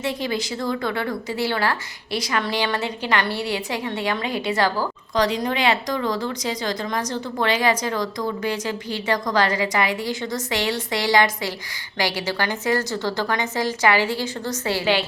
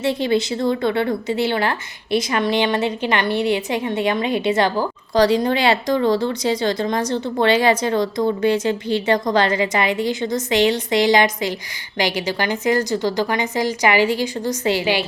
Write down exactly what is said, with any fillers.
দেখে বেশি দূর টোটো ঢুকতে দিল না, এই সামনে আমাদেরকে নামিয়ে দিয়েছে, এখান থেকে আমরা হেঁটে যাব। কদিন ধরে এত রোদ উঠছে, চৈত্র মাস যেহেতু পড়ে গেছে রোদ তো উঠবে। যে ভিড় দেখো বাজারে, চারিদিকে শুধু সেল সেল আর সেল, ব্যাগের দোকানে সেল, জুতোর দোকানে সেল, চারিদিকে শুধু সেল।